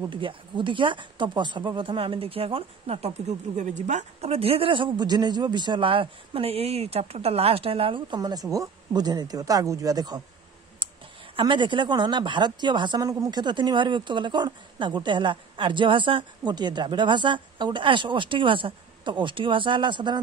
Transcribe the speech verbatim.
देखिया तो सर्वप्रथम आम देखिया कौन ना टॉपिक उपरको जावा धीरे धीरे सब बुझे नहीं जीव विषय माने यही चैप्टर लास्ट है तुम मैंने सब बुझे नहीं तो आगू जा देख आम देखले कौन ना भारतीय भाषा मान मुख्यतः तीन भाग व्यक्त कले कौन ना गोटे है आर्य भाषा गोटे द्राविड़ भाषा और गोटे ऑस्ट्रिक भाषा तो ऑस्ट्रिक भाषा है साधारण